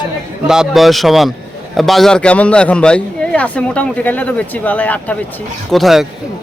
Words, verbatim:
দাঁত বয়স সমান। বাজার কেমন এখন ভাই? এই আছে মোটামুটি, গেলে তো বেচছি ভালো, আটটা বেচছি। কোথায়?